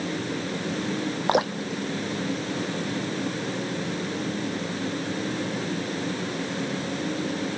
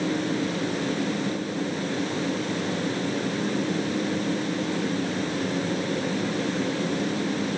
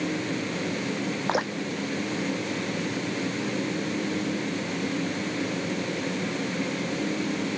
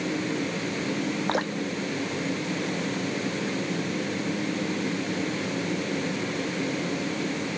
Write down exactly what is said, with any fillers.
(no speech)